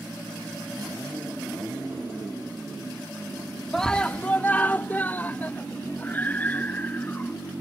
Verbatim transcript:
Vai, astronauta!